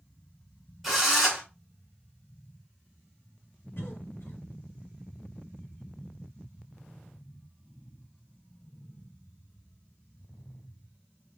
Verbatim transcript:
(no speech)